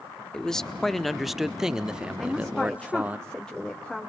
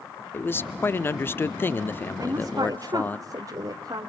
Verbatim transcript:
It was quite an understood thing in the family that Lord Faunt